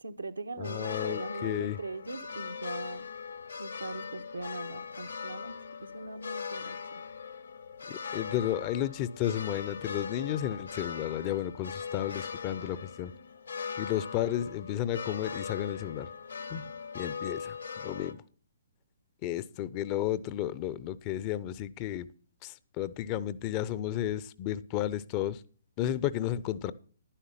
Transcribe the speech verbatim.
se entretengan uh, okay. entre ellos y ya usuarios pues puedan hablar tranquilamente. Es una muy buena opción. Eh, Pero hay lo chistoso, imagínate, los niños en el celular, allá bueno, con sus tablets jugando la cuestión, y los padres empiezan a comer y sacan el celular, y empieza lo mismo. Esto, que lo otro, lo, lo, lo que decíamos, así que ps, prácticamente ya somos es, virtuales todos. No sé para qué nos encontramos.